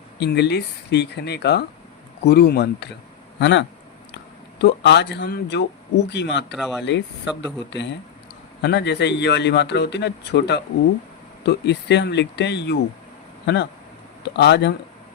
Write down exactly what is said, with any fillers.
English सीखने का गुरु मंत्र, है ना। तो आज हम जो ऊ की मात्रा वाले शब्द होते हैं, है ना, जैसे ये वाली मात्रा होती है ना छोटा ऊ, तो इससे हम लिखते हैं यू, है ना। तो आज हम